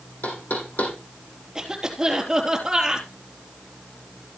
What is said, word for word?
(no speech)